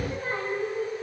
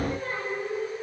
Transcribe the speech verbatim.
(no speech)